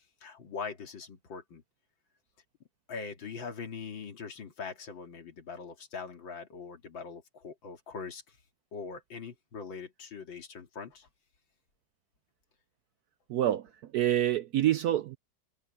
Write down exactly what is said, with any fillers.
why this is important. Uh, do you have any interesting facts about maybe the Battle of Stalingrad or the Battle of Ko- of Kursk or any related to the Eastern Front? Well, uh, it is all.